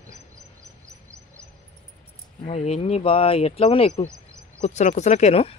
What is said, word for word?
ఎన్ని బా ఎట్లా ఉన్నాయి కుచ్చల కుచ్చలకేను